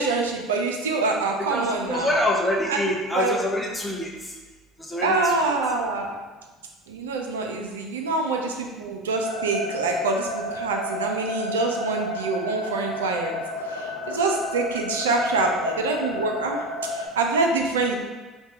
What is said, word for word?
relationship, but you still are, are Because because when confident. I was already in, And I was, it was already too late. It was already too late. ah, you know it's not easy. You know how much these people just take, like all these people cards, how many just one deal, one foreign client. They just take it sharp, sharp. Like, they don't even work. Ah, I've had different.